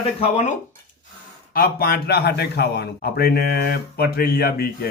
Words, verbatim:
ખાવાનું, આ પાંટરા હાથે ખાવાનું. આપણે એને પટરેલિયા બી કહે.